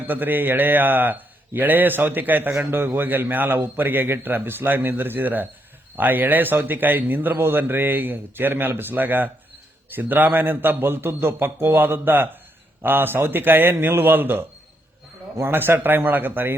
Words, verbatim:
ಆಗ್ತದ್ರಿ ಎಳೆಯ ಎಳೆ ಸೌತಿಕಾಯಿ ತಗೊಂಡು ಹೋಗಿ ಅಲ್ಲಿ ಮ್ಯಾಲ ಉಪ್ಪರಿಗೆ ಗಿಟ್ರ ಬಿಸಿಲಾಗ ನಿಂದ್ರಿಸಿದ್ರ ಆ ಎಳೆ ಸೌತಿಕಾಯಿ ನಿಂದ್ರಬಹುದನ್ರಿ ಚೇರ್ ಮ್ಯಾಲ ಬಿಸಿಲಾಗ. ಸಿದ್ದರಾಮಯ್ಯ ನಿಂತ ಬಲ್ತದ್ದು ಪಕ್ವವಾದದ್ದ ಆ ಸೌತಿಕಾಯೇ ನಿಲ್ವಲ್ದು ಒಣಗ್ಸ ಟ್ರೈ ಮಾಡಕತ್ತಾರ.